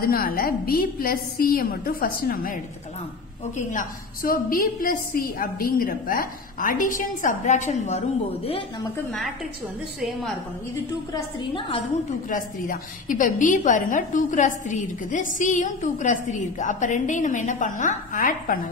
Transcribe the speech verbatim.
அதனால B plus C மட்டும் first நம்ம எடுத்துக்கலாம். ஓகேங்களா? So B plus C அப்படிங்கறப்ப addition subtraction வரும்போது நமக்கு மேட்ரிக்ஸ் வந்து சேமா இருக்கணும். இது two cross three னா அதுவும் two cross three தான். இப்ப B பாருங்க two cross three இருக்குது, C யும் two cross three இருக்கு. அப்ப ரெண்டையும் நம்ம என்ன பண்ணலாம்? ஆட் பண்ணலாம்.